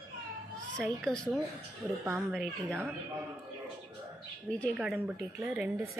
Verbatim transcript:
சைக்கஸும் ஒரு bomb variety தான். Vijay garden புட்டிக்கில் ரெண்டு